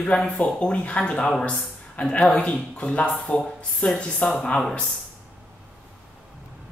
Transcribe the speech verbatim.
running for only one hundred hours, and L E D could last for thirty thousand hours.